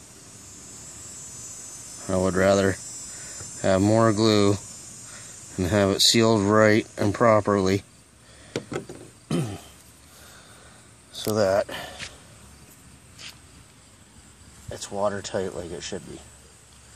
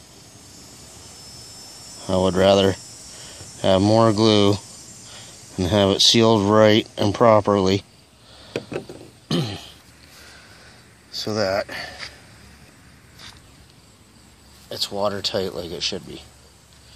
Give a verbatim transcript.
I would rather have more glue and have it sealed right and properly so that it's watertight like it should be.